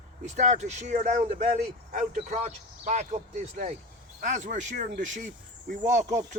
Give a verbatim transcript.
we start to shear down the belly, out the crotch, back up this leg. As we're shearing the sheep, we walk up to